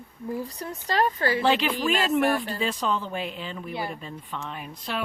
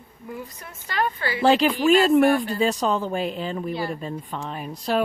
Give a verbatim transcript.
move some stuff? Or like if we had moved this all the way in, we yeah. would have been fine. So